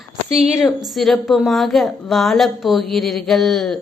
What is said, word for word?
சீரும் சிறப்புமாக வாழப் போகிறீர்கள்.